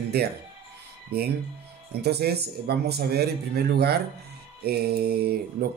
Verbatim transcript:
entender. Bien, entonces vamos a ver en primer lugar eh, lo